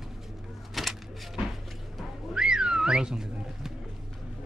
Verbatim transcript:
Colours ఉంది.